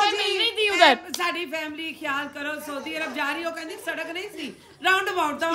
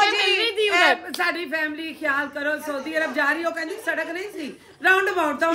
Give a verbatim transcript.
साडी family ख्याल करो, Saudi अरब जा रही हो, कहंदी सड़क नहीं सी राउंड अबाउट